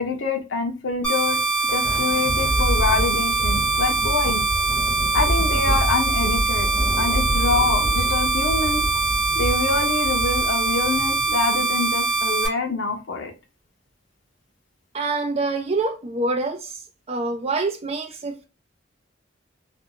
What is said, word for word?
edited and filtered, just curated for validation. But why? I think they are unedited and it's raw because humans they really reveal a realness rather than just a rare now for it. And uh, you know what else? Uh, voice makes if